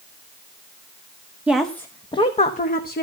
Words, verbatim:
Yes, but I thought perhaps you